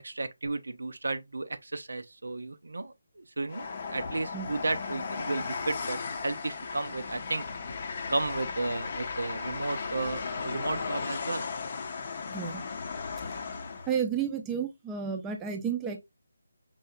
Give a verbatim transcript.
extra activity to start do exercise. So you you know so you know at least do that, so it will be fit. But health issue come with, I think, come with uh, with uh, remote uh, remote work as well. Yeah, I agree with you, uh, but I think like